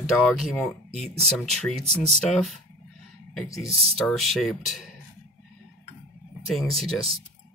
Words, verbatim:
dog, he won't eat some treats and stuff, like these star-shaped things. He just